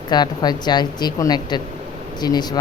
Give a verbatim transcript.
কাঠ বা যা যে কোনো একটা জিনিস